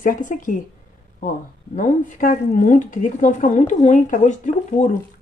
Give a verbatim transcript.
cerca isso aqui. Ó, não ficar muito trigo, senão fica muito ruim, fica gosto de trigo puro.